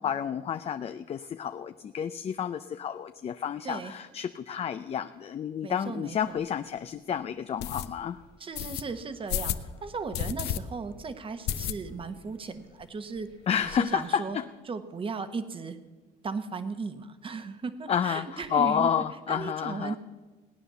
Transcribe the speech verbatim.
华人文化下的一个思考逻辑跟西方的思考逻辑的方向是不太一样的。你你当你现在回想起来是这样的一个状况吗？是是是是这样，但是我觉得那时候最开始是蛮肤浅的，就是是想说就不要一直当翻译嘛。啊哦，跟你讲完